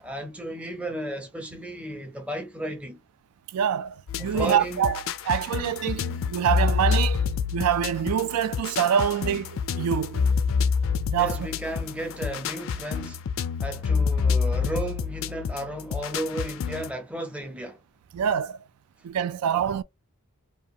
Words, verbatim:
and to even uh, especially the bike riding. Yeah, you have Burning. actually. I think you have a money. You have a new friend to surrounding you. Yes, we Definitely. can get uh, new friends uh, to uh, roam in and around all over India and across the India. Yes, you can surround